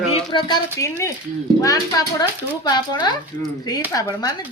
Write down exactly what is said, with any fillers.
ଦି ପ୍ରକାର ତିନି ୱାନ୍ ପାପଡ଼ ଟୁ ପାପଡ଼ ଥ୍ରୀ ପାପଡ଼ ମାନେ